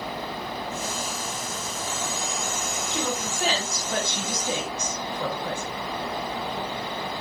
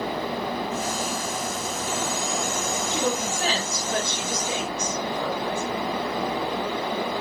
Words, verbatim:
She will consent, but she disdains.